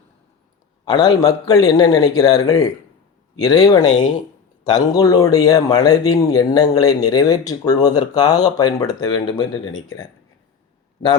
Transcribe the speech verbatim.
ஆனால் மக்கள் என்ன நினைக்கிறார்கள்? இறைவனை தங்களுடைய மனதின் எண்ணங்களை நிறைவேற்றிக் கொள்வதற்காக பயன்படுத்த வேண்டும் என்று நினைக்கிறார். நாம்